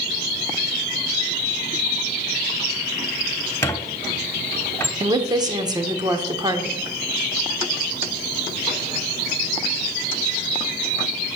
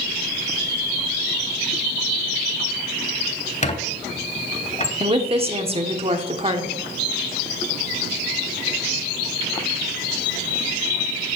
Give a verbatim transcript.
And with this answer the dwarf departed.